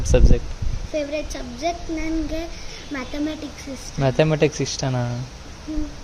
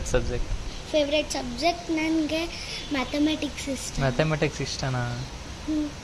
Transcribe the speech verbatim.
subject favourite subject ನನಗೆ mathematics ಇಷ್ಟ mathematics ಇಷ್ಟನಾ